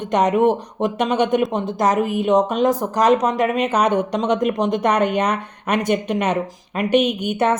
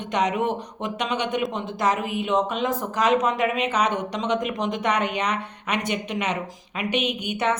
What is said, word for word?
పొందుతారు, ఉత్తమ గతులు పొందుతారు. ఈ లోకంలో సుఖాలు పొందడమే కాదు ఉత్తమ గతులు పొందుతారయ్యా అని చెప్తున్నారు. అంటే ఈ గీతా